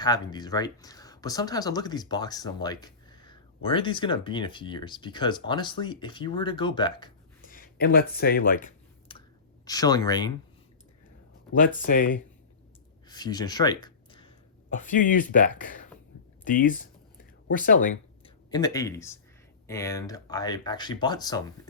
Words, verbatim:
having these, right? But sometimes I look at these boxes and I'm like, where are these gonna be in a few years? Because honestly, if you were to go back and let's say like Chilling Reign, let's say Fusion Strike, a few years back, these were selling in the eighties, and I actually bought some